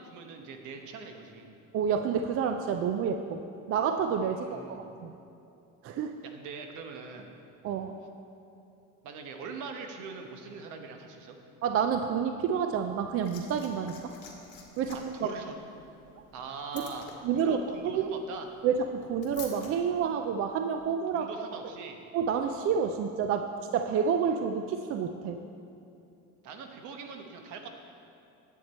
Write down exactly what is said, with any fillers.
주면은 이제 내 취향이 아니지. 오, 야, 근데 그 사람 진짜 너무 예뻐. 나 같아도 레즈인 것 같아. 야, 근데 그러면은 어. 만약에 얼마를 주면은 못생긴 사람이랑 할 수 있어? 아, 나는 돈이 필요하지 않아. 난 그냥 못 사귄다니까? 왜 자꾸 막, 아, 돈으로, 돈도 상관없다. 왜 자꾸 돈으로 막 회의화하고 막 한 명 뽑으라고. 돈도 상관없이. 어, 나는 싫어, 진짜. 나 진짜 백억을 줘도 키스 못해. 나는 백억이면 그냥 달 것